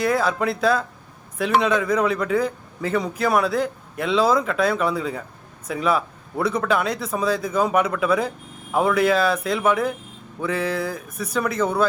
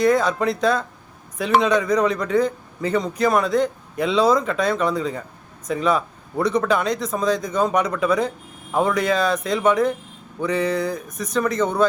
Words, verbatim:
அர்ப்பணித்த செல்வி நாடார் வீர வழிபாட்டு மிக முக்கியமானது. எல்லோரும் கட்டாயம் கலந்துக்கிடுங்க. சரிங்களா? ஒடுக்கப்பட்ட அனைத்து சமுதாயத்துக்காகவும் பாடுபட்டவர். அவருடைய செயல்பாடு ஒரு சிஸ்டமேட்டிக்காக உருவாக்கி